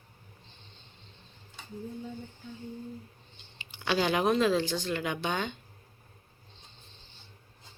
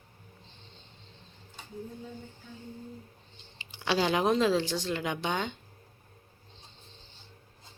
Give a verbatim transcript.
అది ఎలాగుందో తెలుసు అసలు డబ్బా.